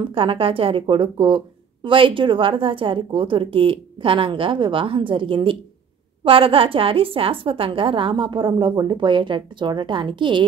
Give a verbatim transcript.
కనకాచారి కొడుకు వైద్యుడు వరదాచారి కూతురికి ఘనంగా వివాహం జరిగింది. వరదాచారి శాశ్వతంగా రామాపురంలో ఉండిపోయేటట్టు చూడటానికి